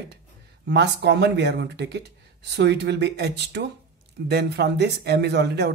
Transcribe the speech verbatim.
Mass common we are going to take it. So it will be H two. Then from this M is already out